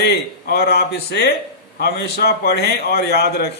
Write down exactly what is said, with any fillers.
और आप इसे हमेशा पढ़ें और याद रखें।